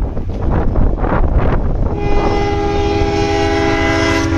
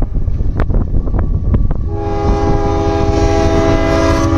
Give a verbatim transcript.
(no speech)